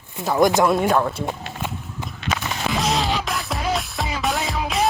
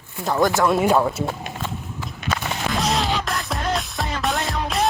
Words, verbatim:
धावत जाऊन धावत